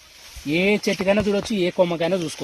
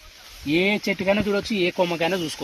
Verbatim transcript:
ఏ చెట్టుకైనా చూడొచ్చు, ఏ కొమ్మకైనా చూసుకోవచ్చు.